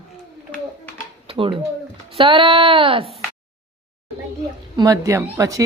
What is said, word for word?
થોડું. સરસ. મધ્યમ. પછી